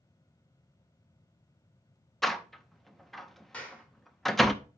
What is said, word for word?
(no speech)